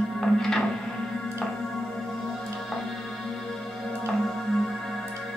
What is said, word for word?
(no speech)